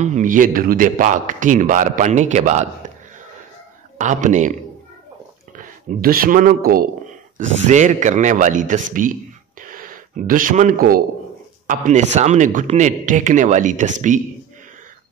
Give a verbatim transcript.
ये दुरूद पाक तीन बार पढ़ने के बाद आपने दुश्मनों को ज़ेर करने वाली तस्बीह, दुश्मन को अपने सामने घुटने टेकने वाली तस्बीह,